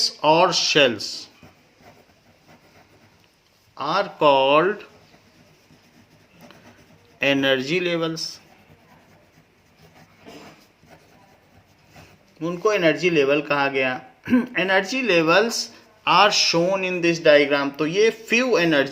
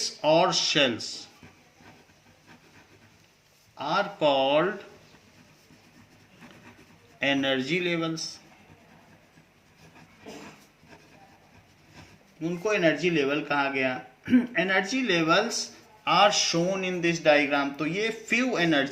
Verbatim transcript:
or shells are called energy levels. उनको energy level कहा गया. Energy levels are shown in this diagram. तो ये फ्यू एनर्जी